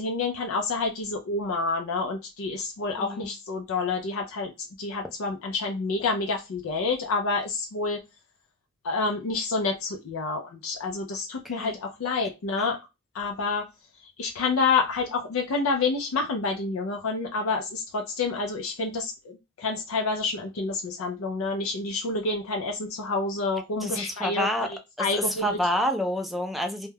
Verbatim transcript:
hingehen kann, außer halt diese Oma, ne, und die ist wohl auch mhm. nicht so dolle. Die hat halt, die hat zwar anscheinend mega, mega viel Geld, aber ist wohl ähm, nicht so nett zu ihr. Und also das tut mir halt auch leid, ne, aber ich kann da halt auch, wir können da wenig machen bei den Jüngeren, aber es ist trotzdem, also ich finde, das grenzt teilweise schon an Kindesmisshandlung, ne? Nicht in die Schule gehen, kein Essen zu Hause, rumgeschreien. Es ist Verwahrlosung. Also die